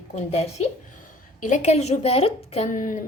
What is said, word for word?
يكون دافي. الا كان الجو بارد كان